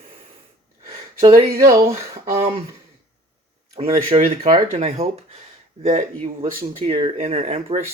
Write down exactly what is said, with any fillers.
So there you go. Um, I'm going to show you the cards, and I hope that you listen to your inner Empress